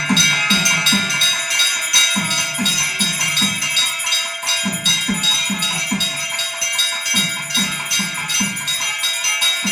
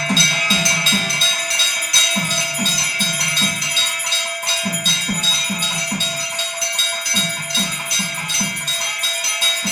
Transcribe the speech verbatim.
(no speech)